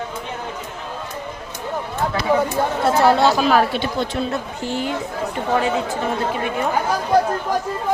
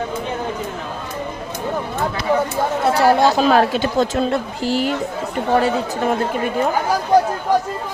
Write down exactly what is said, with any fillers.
তো চলো, এখন মার্কেটে প্রচণ্ড ভিড়, একটু পরে দিচ্ছি তোমাদেরকে ভিডিও।